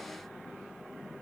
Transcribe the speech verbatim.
(no speech)